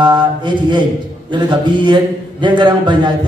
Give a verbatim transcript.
eighty-eight. Yun ka B N. Diyan ka lang banyak.